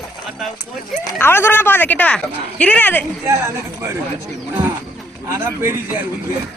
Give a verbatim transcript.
அவ்வளவு தூரம் போகாத, கிட்ட வா. இருக்காது.